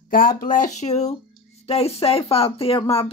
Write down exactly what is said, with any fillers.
God bless you. Stay safe out there, my